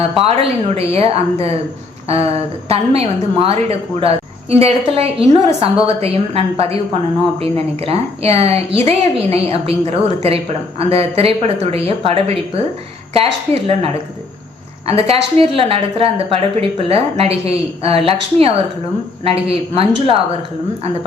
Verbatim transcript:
பாடலினுடைய அந்த தன்மை வந்து மாறிடக்கூடாது. இந்த இடத்துல இன்னொரு சம்பவத்தையும் நான் பதிவு பண்ணணும் அப்படின்னு நினைக்கிறேன். இதய வீணை அப்படிங்கிற ஒரு திரைப்படம், அந்த திரைப்படத்துடைய படப்பிடிப்பு காஷ்மீரில் நடக்குது. அந்த காஷ்மீரில் நடக்கிற அந்த படப்பிடிப்பில் நடிகை லக்ஷ்மி அவர்களும் நடிகை மஞ்சுளா அவர்களும் அந்த